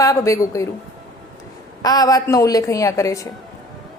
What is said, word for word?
આ ભેગું કર્યું, આ વાતનો ઉલ્લેખ અહીંયા કરે છે।